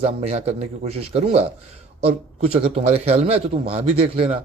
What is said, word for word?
Exam में यहाँ करने की कोशिश करूँगा, और कुछ अगर तुम्हारे ख्याल में है तो तुम वहाँ भी देख लेना।